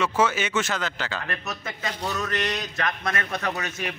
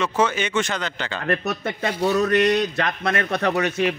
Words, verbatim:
লক্ষ একুশ হাজার টাকা। আমি প্রত্যেকটা গরুরই জাতমানের কথা বলেছি,